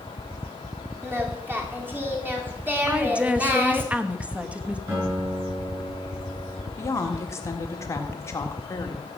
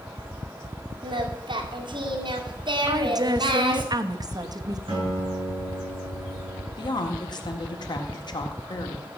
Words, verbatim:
Look at the Tina, there is nice. I'm excited. Jan extended a track to Chalk Prairie.